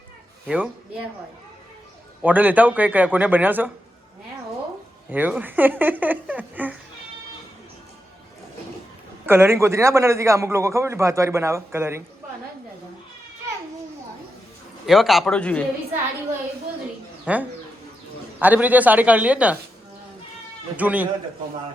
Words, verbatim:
એવું બે હોય ઓર્ડર લેતા હું કઈ કોને બનાવશો હે હો એવું કલરિંગ કોતરી ના બનાવતી કે અમુક લોકો ખબર ભાતવારી બનાવે કલરિંગ એવા કાપડો જોઈએ હે આરી ફરી સાડી કાઢી લે ને જૂની